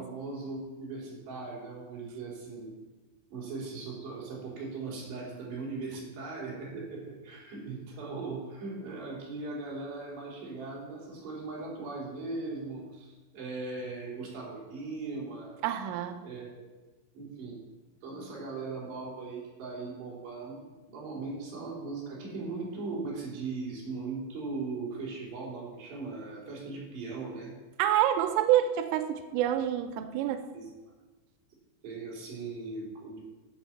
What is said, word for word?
famoso universitário, né? Vamos dizer assim. Não sei se, sou, se é porque estou numa cidade também universitária, então aqui a galera é mais chegada nessas coisas mais atuais mesmo, é, Gustavo Lima, Aham. é, enfim, toda essa galera nova aí que está aí bombando, normalmente são as músicas. Aqui tem muito, como é que se diz, muito festival, não, que chama festa de peão, né? Ah, é? Não sabia que tinha festa de peão em Campinas. Tem assim,